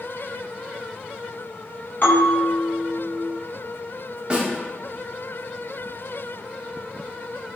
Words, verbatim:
(no speech)